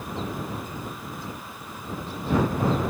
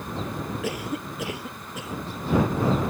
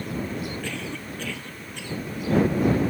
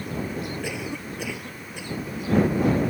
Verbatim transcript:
(no speech)